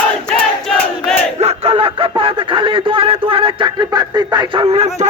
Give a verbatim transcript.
চলবে। লক্ষ লক্ষ পদ খালি, দুয়ারে দুয়ারে চাকরি প্রার্থী, তাই সংগ্রাম